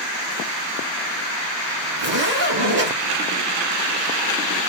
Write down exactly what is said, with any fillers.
(no speech)